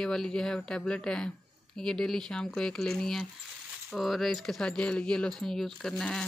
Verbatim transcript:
ये वाली जो है वो टैबलेट है, ये डेली शाम को एक लेनी है और इसके साथ ये लोशन यूज़ करना है।